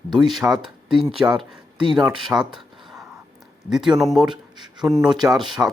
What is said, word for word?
দুই সাত তিন চার তিন আট সাত, দ্বিতীয় নম্বর শূন্য চার সাত